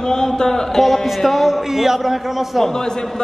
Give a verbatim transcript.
monta, cola é, pistão e quando, abre uma reclamação. Vamos dar um exemplo da